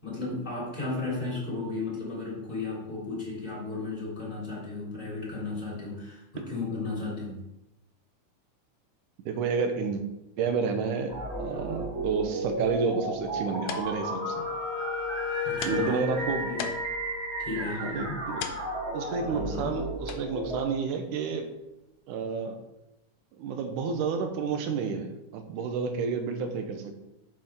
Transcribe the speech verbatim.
मतलब आप क्या प्रेफरेंस करोगे, मतलब अगर कोई आपको पूछे कि आप गवर्नमेंट जॉब करना चाहते हो, प्राइवेट करना चाहते हो, और क्यों करना चाहते हो? देखो भाई, अगर इंडिया में रहना है अ, तो सरकारी जॉब सबसे अच्छी बन जाती है मेरे हिसाब से। अच्छा। लेकिन अगर आपको, ठीक है। हाँ, लेकिन उसमें एक नुकसान उसमें एक नुकसान ये है कि अ, मतलब बहुत ज्यादा ना प्रमोशन नहीं है। आप बहुत ज्यादा कैरियर बिल्डअप नहीं कर सकते।